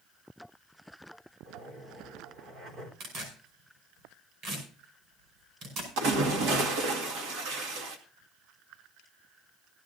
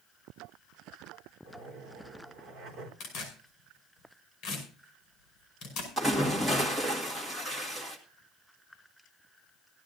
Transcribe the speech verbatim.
(no speech)